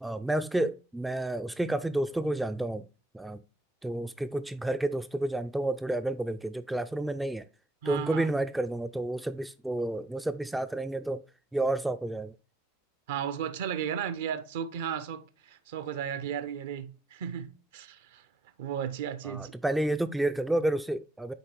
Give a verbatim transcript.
अ, मैं उसके मैं उसके काफी दोस्तों को भी जानता हूँ। अ, तो उसके कुछ घर के दोस्तों को जानता हूँ और थोड़े अगल बगल के जो क्लासरूम में नहीं है, तो हाँ उनको भी हाँ इनवाइट कर दूंगा, तो वो सब भी वो वो सब भी साथ रहेंगे तो ये और शौक हो जाएगा। हाँ, उसको अच्छा लगेगा ना कि यार शौक, हाँ शौक, शौक हो जाएगा कि यार ये रे वो अच्छी अच्छी हाँ, अच्छी। तो पहले ये तो क्लियर कर लो, अगर उसे अगर